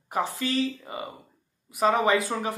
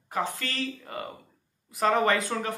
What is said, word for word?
काफ़ी सारा wild stone का